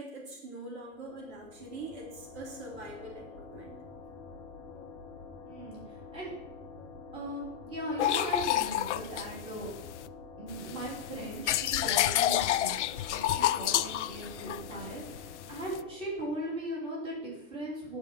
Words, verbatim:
It's no longer a luxury, it's a survival equipment. Hmm. And uh, yeah, you know, I remember that uh, my friend, she got me, she got me A F fifty-five, and she told me, you know, the difference